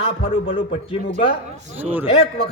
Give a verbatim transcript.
આ ફરું ભલું પશ્ચિમ ઉગા સુર એક વખત